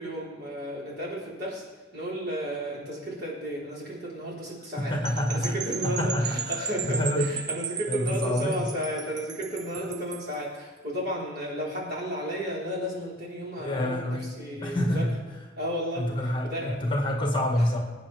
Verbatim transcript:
يوم آه، نتقابل في الدرس نقول آه، انت ذاكرت قد ايه؟ انا ذاكرت النهارده ست ساعات، انا ذاكرت النهارده انا ذاكرت انت النهارده سبع صحيح. ساعات، انا ذاكرت النهارده ثمان ساعات. وطبعا آه، لو حد علق عليا لا لازم تاني يوم اعمل يا نفسي مذاكره. اه والله. انتوا كان حاجة وده انتوا كان حاجة صعبة بصراحة.